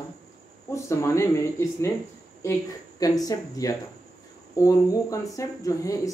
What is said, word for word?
उस ज़माने में इसने एक कंसेप्ट दिया था और वो कंसेप्ट जो है इस